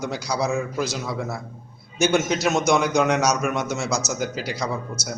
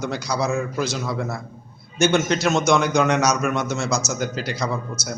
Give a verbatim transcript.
মাধ্যমে খাবারের প্রয়োজন হবে না। দেখবেন পেটের মধ্যে অনেক ধরনের নার্ভের মাধ্যমে বাচ্চাদের পেটে খাবার পৌঁছায়।